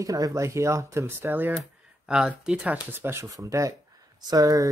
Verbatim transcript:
You can overlay here, Demon Stellar, uh, detach the special from deck. So